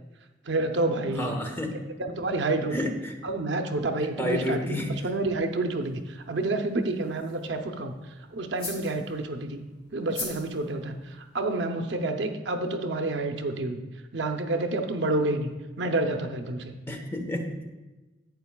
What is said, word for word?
फिर तो भाई हाँ कहते थे अब तुम्हारी हाइट होगी। अब मैं छोटा भाई, अभी हाइट हुई स्टार्टिंग में थी। बचपन में मेरी हाइट थोड़ी छोटी थी। अभी तक फिर भी ठीक है, मैं मतलब छह फुट का हूँ। उस टाइम पे मेरी हाइट थोड़ी छोटी थी, क्योंकि बचपन में सभी छोटे होते हैं। अब मैं मुझसे कहते कि अब तो तुम्हारी हाइट छोटी हुई, लांग के कहते थे अब तुम बढ़ोगे ही नहीं। मैं डर जाता था एकदम से।